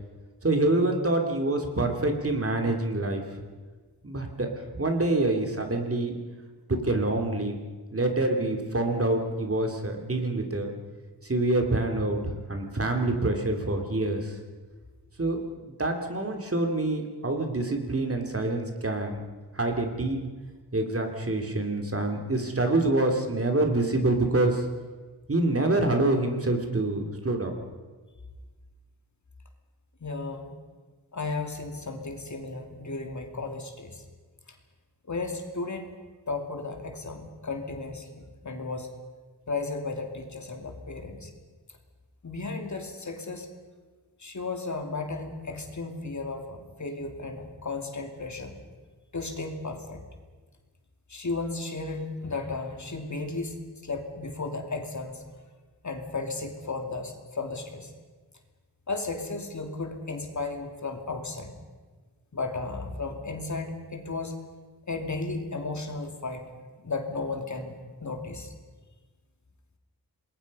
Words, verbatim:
So everyone thought he was perfectly managing life. But uh, one day uh, he suddenly took a long leave. Later we found out he was uh, dealing with a severe burnout and family pressure for years. So that moment showed me how discipline and silence can hide a deep exhaustions, and his struggles was never visible because he never allowed himself to slow down. Yeah, I have seen something similar during my college days, where a student topped the exam continuously and was praised by the teachers and the parents. Behind that success, she was uh, battling extreme fear of uh, failure and constant pressure to stay perfect. She once shared that uh, she barely slept before the exams and felt sick for the, from the stress. Her success looked inspiring from outside, but uh, from inside it was a daily emotional fight that no one can notice.